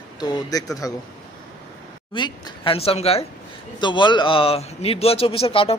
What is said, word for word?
তো দেখতে থাকো। উইক হ্যান্ডসাম গাই। তো বল, নিট দু হাজার চব্বিশের কাট অফ